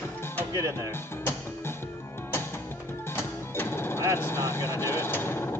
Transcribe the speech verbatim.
Oh, get in there. That's not gonna do it.